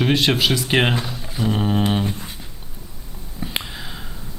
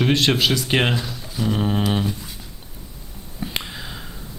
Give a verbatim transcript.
Oczywiście wszystkie hmm,